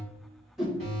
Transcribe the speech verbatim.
(no speech)